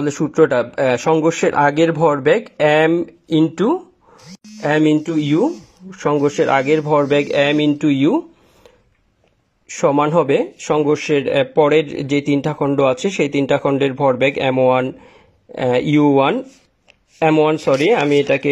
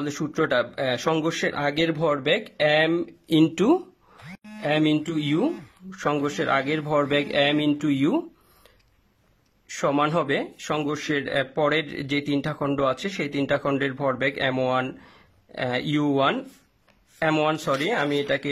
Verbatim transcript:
তাহলে সূত্রটা সংঘর্ষের আগের ভরবেগ M into M into you, সংঘর্ষের আগের ভরবেগ এম ইন্টু ইউ সমান হবে সংঘর্ষের পরের যে তিনটা খণ্ড আছে সেই তিনটা খণ্ডের ভরবেগ M one you one M one sorry আমি এটাকে